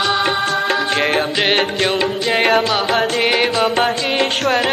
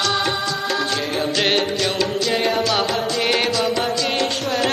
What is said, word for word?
Jai Mrityunjay Mahadev Maheshwar